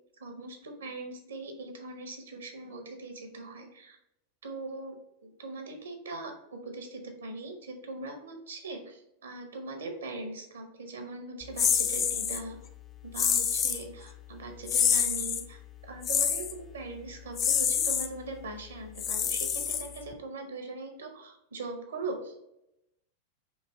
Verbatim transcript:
সমস্ত প্যারেন্টসদেরই এই ধরনের সিচুয়েশনের মধ্যে দিয়ে যেতে হয়। তো তোমাদেরকে একটা উপদেশ দিতে পারি যে তোমরা হচ্ছে আহ, তোমাদের প্যারেন্টস কাউকে, যেমন হচ্ছে বাচ্চাদের দিদা বা হচ্ছে আহ, বাচ্চাদের নানি, আহ, তোমাদের কোনো প্যারেন্টস কাউকে হচ্ছে তোমরা তোমাদের বাসায় আনতে পারো। সেক্ষেত্রে দেখা যায় তোমরা দুইজনেই তো জব করো,